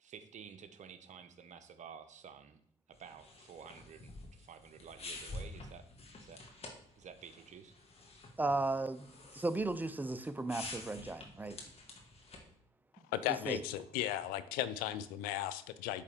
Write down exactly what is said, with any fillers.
fifteen to twenty times the mass of our sun, about four hundred to five hundred light years away. Is that is that is that Betelgeuse? Uh, so Betelgeuse is a supermassive red giant, right? But that makes it, yeah, like ten times the mass, but gigantic.